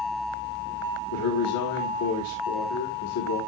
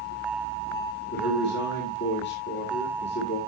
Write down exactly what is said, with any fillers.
But her resigned voice brought her, as if